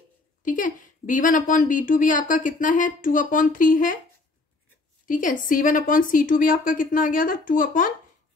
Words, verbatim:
ठीक है। B one upon B to भी आपका कितना है, टू अपॉन थ्री है, ठीक है। सी वन अपॉन सी टू भी आपका कितना आ गया था, टू अपॉन